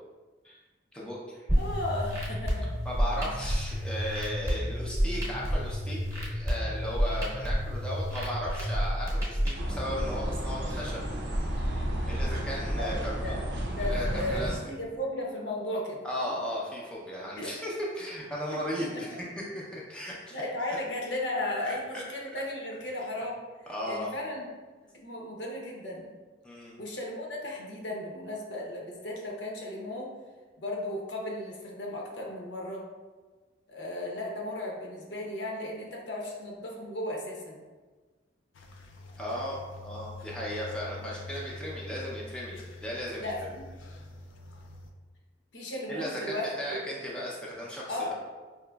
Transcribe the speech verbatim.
طب اوكي ما بعرفش آه، الاستيك، عارفه الاستيك آه، اللي هو بناكله دوت، ما بعرفش اكل ستيك بسبب ان هو مصنوع من خشب، الا اذا كان كربون، الا اذا كان بلاستيك. في فوبيا في الموضوع كده. اه اه في فوبيا عندي انا مريض لا تعالى جات لنا اي مشكله تاني غير كده حرام. يعني اه فعلا م- مضر جدا. امم والشاليمو ده تحديدا بالمناسبه بالذات لو كان شاليمو برضو قابل للاستخدام اكتر من مره. آه لا ده مرعب بالنسبه لي، يعني لان انت ما بتعرفش تنضفه من جوه اساسا. اه اه دي حقيقة فعلا، عشان كده بيترمي، لازم يترمي، ده لازم لا يترمي، في الا شاليموز اذا كان بتاعك دلوقتي. انت بقى استخدام شخصي بقى. اه